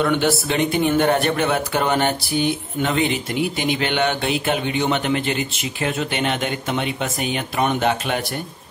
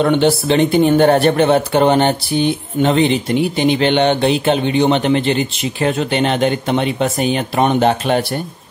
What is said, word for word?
ધોરણ દસ ગણિતની અંદર આજે આપણે વાત કરવાના છીએ નવી રીતની। તેની પહેલા ગઈકાલ વિડીયોમાં તમે જે રીત શીખ્યા છો તેના આધારિત તમારી પાસે અહીંયા ત્રણ દાખલા છે।